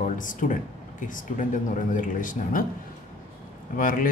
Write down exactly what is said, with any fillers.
called student. Okay, student എന്ന് പറയുന്ന ഒരു റിലേഷനാണ്. അപ്പോൾ ആ റിലേഷൻ